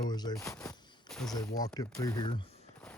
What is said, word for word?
as they as they walked up through here.